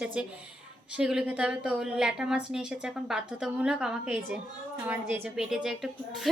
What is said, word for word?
এসেছে, সেগুলো খেতে হবে। তো ল্যাটা মাছ নিয়ে এসেছে এখন বাধ্যতামূলক আমাকে, এই যে আমার যে যে পেটে যে একটা